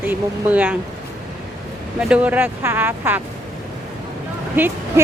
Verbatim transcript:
สี่มุมเมืองมาดูราคาผักพริก